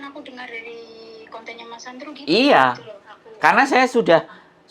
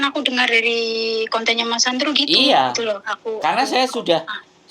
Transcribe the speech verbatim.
aku dengar dari kontennya Mas Andrew gitu. Iya. Gitu loh. Aku, Karena aku, saya sudah